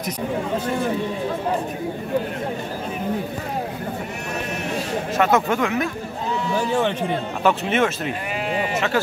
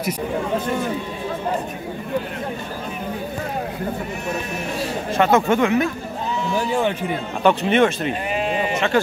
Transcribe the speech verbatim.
ايش عطاك فهد وعمي؟ ثمانية وعشرين. عطاك ثمانية وعشرين. شحال